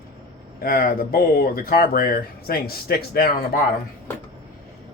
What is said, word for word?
uh, the bowl of the carburetor thing sticks down on the bottom.